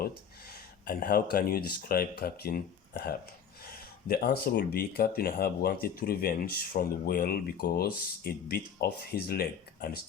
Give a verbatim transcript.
And how can you describe Captain Ahab? The answer will be Captain Ahab wanted to revenge from the whale because it bit off his leg and